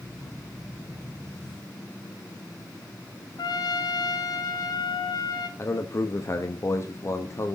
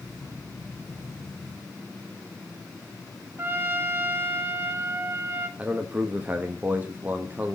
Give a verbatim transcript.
I don't approve of having boys with long tongues.